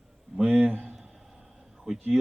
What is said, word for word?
Ми хотіли